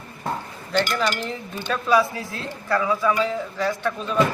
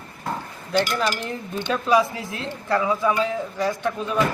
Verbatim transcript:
দেখেন আমি দুইটা প্লাস নিয়েছি, কারণ হচ্ছে আমি রেসটা খুঁজে